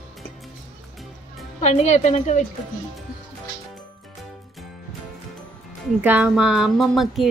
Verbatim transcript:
పండుగ అయిపోయినాక పెట్టుకుంటున్నాను. ఇంకా మా అమ్మమ్మకి